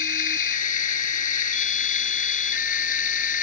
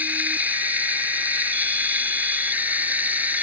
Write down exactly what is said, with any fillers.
(no speech)